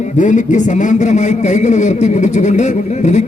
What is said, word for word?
ഭൂമിക്ക് സമാന്തരമായി കൈകൾ ഉയർത്തി പിടിച്ചുകൊണ്ട്